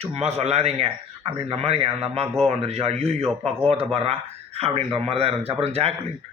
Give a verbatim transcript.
சும்மா சொல்லாதீங்க அப்படின்ற மாதிரி அந்த அம்மா கோவம் வந்துருச்சு. ஐயோ அப்பா கோவத்தை படுறா அப்படின்ற மாதிரி தான் இருந்துச்சு. அப்புறம் ஜாக்லின்